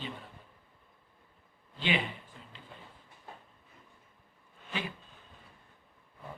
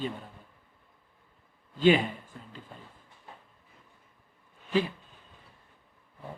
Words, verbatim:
ये बराबर ये है सेवेंटी फाइव, ठीक है। और